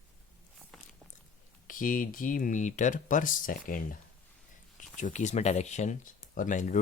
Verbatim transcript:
के जी मीटर पर सेकेंड, जो कि इसमें डायरेक्शन और मैग्नीट्यूड